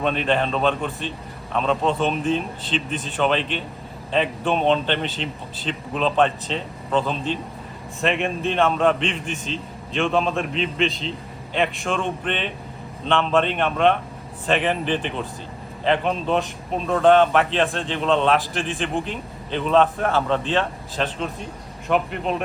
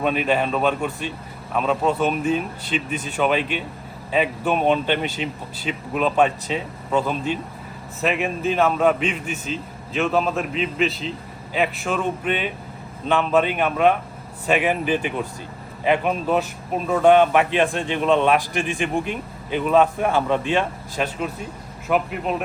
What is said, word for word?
কোম্পানিটা hand over করছি। আমরা প্রথম দিন শিপ দিছি সবাইকে, একদম অন টাইমে শিপ শিপগুলো পাচ্ছে প্রথম দিন। সেকেন্ড দিন আমরা বিফ দিছি, যেহেতু আমাদের বিফ বেশি, একশোর উপরে নাম্বারিং আমরা সেকেন্ড ডেতে করছি। এখন দশ পনেরোটা বাকি আছে, যেগুলো লাস্টে দিছে বুকিং, এগুলো আছে আমরা দিয়া শেষ করছি। সব পিপল